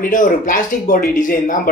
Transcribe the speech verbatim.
ஒரு plastic body design தான்.